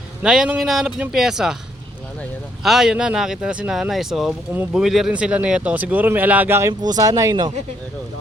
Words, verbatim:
Nay, anong hinahanap niyong pyesa? Nanay, yan na. Ah, yun na, nakita na si nanay. So, kung bumili rin sila nito, siguro may alaga kayong pusa, nay, no?